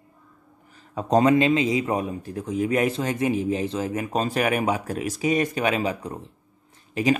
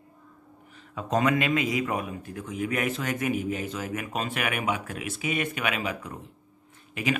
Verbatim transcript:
अब common name में यही प्रॉब्लम थी, देखो ये भी आइसोहेक्सेन, ये भी आइसोहेक्सेन, कौन से बारे में बात करें, इसके या इसके बारे में बात करोगे। लेकिन